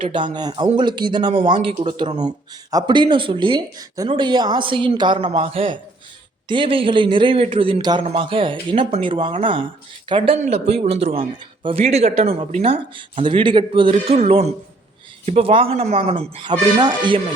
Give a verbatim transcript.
விட்டுட்டாங்க, அவங்களுக்கு இதை நம்ம வாங்கி கொடுத்துடணும் அப்படின்னு சொல்லி தன்னுடைய ஆசையின் காரணமாக, தேவைகளை நிறைவேற்றுவதின் காரணமாக என்ன பண்ணிடுவாங்கன்னா கடனில் போய் விழுந்துருவாங்க. இப்போ வீடு கட்டணும் அப்படின்னா அந்த வீடு கட்டுவதற்கு லோன், இப்போ வாகனம் வாங்கணும் அப்படின்னா இஎம்ஐ,